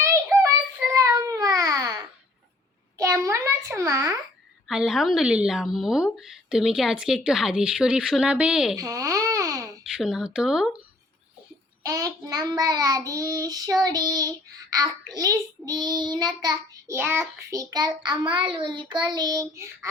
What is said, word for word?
ওয়ালাইকুম আসসালাম মা, কেমন আছো মা? আলহামদুলিল্লাহ আম্মু। তুমি কি আজকে একটু হাদিস শরীফ শোনাবে? হ্যাঁ, শোনাও তো। এক নাম্বার হাদিস শরীফ, আখলিস দীনাকা ইয়াকফিকাল আমালুল কলিম।